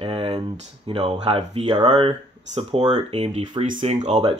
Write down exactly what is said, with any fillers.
and, you know, have V R R support, A M D FreeSync, all that